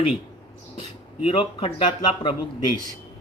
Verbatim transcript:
Europe खंडातला प्रमुख देश